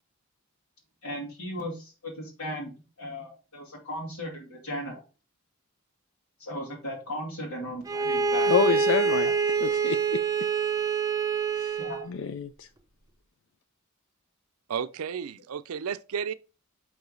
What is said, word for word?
and he was with his band. Uh, there was a concert in Regina, so I was at that concert and on driving back. Oh, is that right? Okay. Yeah. Great. Okay, okay, let's get it.